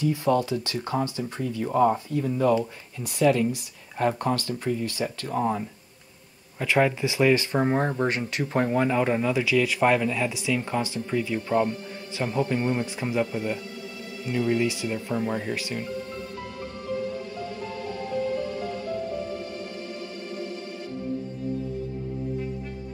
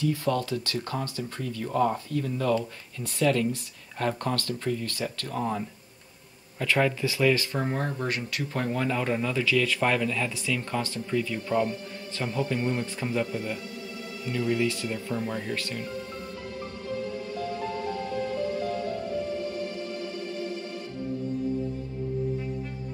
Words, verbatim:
defaulted to constant preview off, even though in settings I have constant preview set to on. I tried this latest firmware, version two point one, out on another G H five, and it had the same constant preview problem. So I'm hoping Lumix comes up with a new release to their firmware here soon.